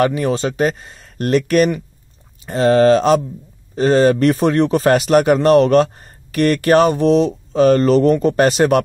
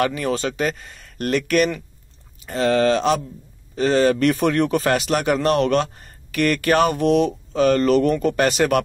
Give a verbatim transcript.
नहीं हो सकते। लेकिन अब बी फोर यू को फैसला करना होगा कि क्या वो लोगों को पैसे